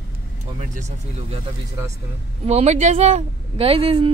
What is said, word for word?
Vomit जैसा feel हो गया था बीच रास्ते में। वॉमिट जैसा गाइस